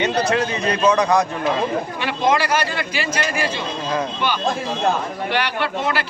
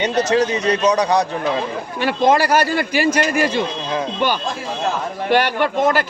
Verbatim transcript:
Train তো ছেড়ে দিয়েছি এই পরোটা খাওয়ার জন্য। মানে পরোটা খাওয়ার জন্য ট্রেন ছেড়ে দিয়েছো? হ্যাঁ। বাহ, তো একবার পরোটা